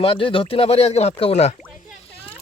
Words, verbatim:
মাছ যদি ধরতে না পারি আজকে ভাত খাবো না।